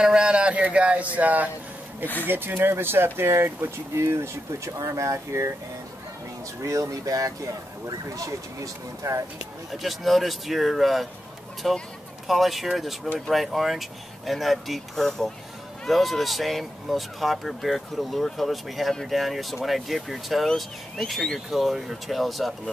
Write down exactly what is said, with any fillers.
Around out here, guys. Uh, if you get too nervous up there, what you do is you put your arm out here and it means reel me back in. I would appreciate you using the entire. I just noticed your uh, toe polish here, this really bright orange and that deep purple. Those are the same most popular Barracuda lure colors we have here down here. So when I dip your toes, make sure your, your tail is up a little.